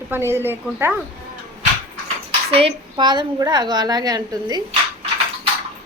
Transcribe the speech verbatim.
పని ఏది లేకుండా సేమ్ పాదం కూడా అలాగే అంటుంది.